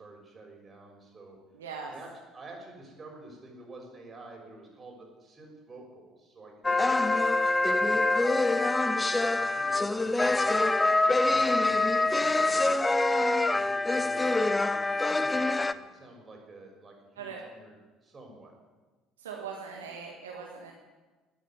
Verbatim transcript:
started shutting down. So I Yes. actually I actually discovered this thing that wasn't A I, but it was called synth vocals. So I could I know that we put on the show, so let's go, baby, you make me feel so right. Let's do it all fucking night. It sounded like a like a But human it singer somewhat. So it wasn't an A it wasn't an